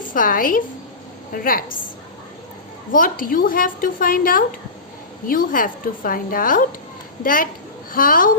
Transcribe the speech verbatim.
five rats. What you have to find out? You have to find out that how